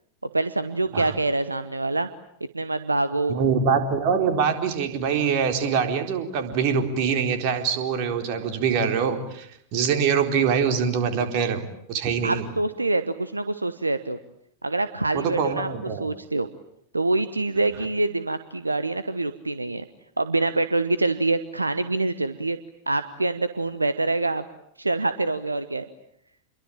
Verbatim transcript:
और पहले समझो क्या कह रहा है सामने वाला, इतने मत भागो। हाँ, ये बात तो है, और ये बात भी सही है कि भाई ये ऐसी गाड़ी है जो कभी रुकती ही नहीं है, चाहे सो रहे हो चाहे कुछ भी कर रहे हो। जिस दिन ये रुक गई भाई उस दिन तो मतलब फिर कुछ है ही आप नहीं। सोचते ही रहते हो, कुछ ना कुछ सोचते रहते हो। अगर आप वो खाली तो बैठे हो ना तो परमानेंट कुछ है। सोचते हो। तो वही चीज है कि ये दिमाग की गाड़ी है ना, कभी रुकती नहीं है। और बिना पेट्रोल की चलती है, खाने पीने से चलती है। आपके अंदर खून बहता रहेगा, आप चलाते रहोगे, और क्या है।